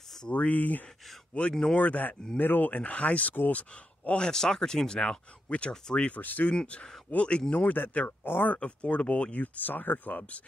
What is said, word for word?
free. We'll ignore that middle and high schools all have soccer teams now, which are free for students. We'll ignore that there are affordable youth soccer clubs